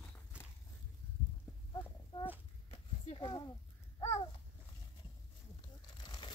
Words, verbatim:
Тихо, мама.